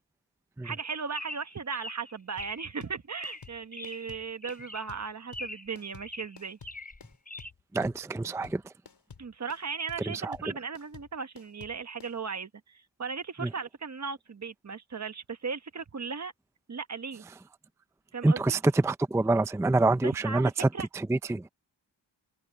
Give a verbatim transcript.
مم. حاجة حلوة بقى حاجة وحشة ده على حسب بقى يعني يعني ده بيبقى على حسب الدنيا ماشية ازاي. لا انت تتكلم صح كده. بصراحة يعني انا تتكلم شايفة صح ان كل كده. بني ادم لازم يتعب عشان يلاقي الحاجة اللي هو عايزها. وانا جات لي مم. فرصة على فكرة ان انا اقعد في البيت ما اشتغلش، بس هي الفكرة كلها لا ليه، فاهم انتوا قصدي؟ كستات يا بختكم والله العظيم. انا لو عندي بس اوبشن ان انا على فكرة اتستت في بيتي